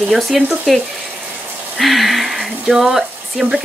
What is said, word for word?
Yo siento que yo siempre